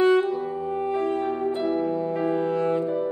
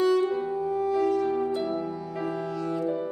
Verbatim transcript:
(no speech)